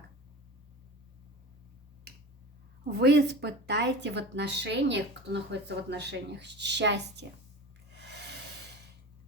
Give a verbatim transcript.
Вы испытаете в отношениях, кто находится в отношениях, счастье.